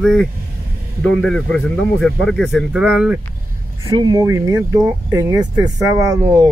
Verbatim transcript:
de donde les presentamos el Parque Central, su movimiento en este sábado